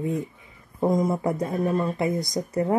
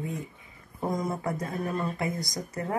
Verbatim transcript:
Kung mapadaan naman kayo sa Tira